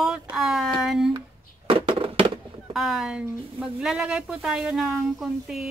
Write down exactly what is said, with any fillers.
and and maglalagay po tayo ng konti